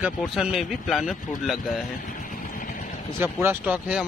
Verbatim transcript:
का पोर्शन में भी प्लांट में फ्रूट लग गया है। इसका पूरा स्टॉक है